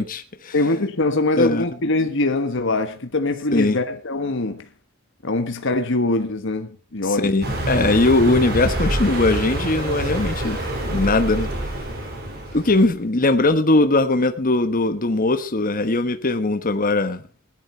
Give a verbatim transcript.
Tem muita chance, são mais alguns bilhões de anos, eu acho, que também para o Sim, universo é um, é um piscar de olhos, né? De olhos. sim. É, e o, o universo continua, a gente não é realmente nada, né? O que, lembrando do, do argumento do, do, do moço, aí eu me pergunto agora,